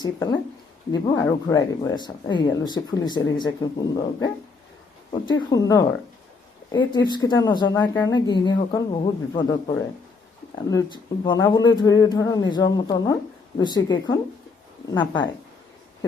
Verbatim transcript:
C পেলাই দিব আৰু ঘূৰাই দিব এচাত। এইয়া লুচি ফুলিছে দেখিছে কি সুন্দৰকৈ, অতি সুন্দৰ। এই টিপছকেইটা নজনাৰ কাৰণে গৃহিণীসকল বহুত বিপদত পৰে। বনাবলৈ ধৰি ধৰক নিজৰ মতনৰ লুচিকেইখন নাপায়।